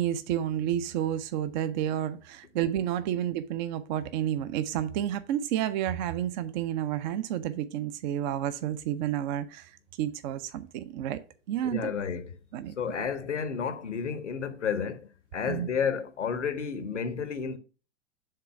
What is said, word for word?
is the only source, so that they are they'll be not even depending upon anyone. If something happens, yeah, we are having something in our hands so that we can save ourselves, even our kids or something, right? Yeah, Yeah, that's right. funny. So as they are not living in the present, as they are already mentally in